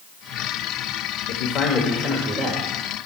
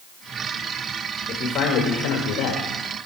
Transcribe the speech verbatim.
If we find that we cannot do that,